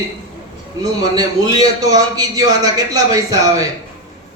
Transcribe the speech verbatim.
નું મને મૂલ્ય તો આંકી દો, આના કેટલા પૈસા આવે?